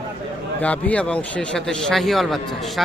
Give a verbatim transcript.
গাভী এবং সেই সাথে শাহিওয়াল বাচ্চা।